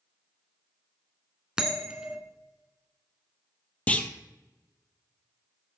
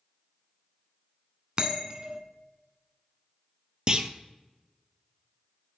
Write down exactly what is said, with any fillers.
(no speech)